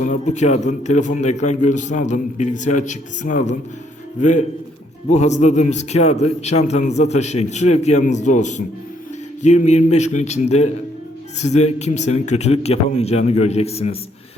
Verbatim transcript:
Sonra bu kağıdın telefonun ekran görüntüsünü alın, bilgisayar çıktısını alın ve bu hazırladığımız kağıdı çantanızda taşıyın. Sürekli yanınızda olsun. yirmi yirmi beş gün içinde size kimsenin kötülük yapamayacağını göreceksiniz.